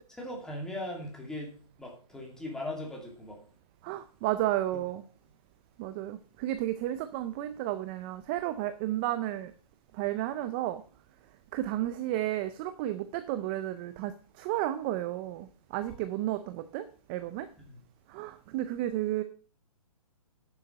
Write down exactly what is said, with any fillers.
새로 발매한 그게 막 더 인기 많아져가지고 막 맞아요. 맞아요. 그게 되게 재밌었던 포인트가 뭐냐면 새로 발, 음반을 발매하면서 그 당시에 수록곡이 못 됐던 노래들을 다 추가를 한 거예요. 아쉽게 못 넣었던 것들 앨범에. 근데 그게 되게